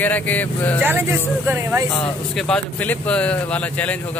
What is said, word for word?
कह रहा है कि चैलेंजेस शुरू करेंगे भाई। उसके बाद फिलिप वाला चैलेंज होगा।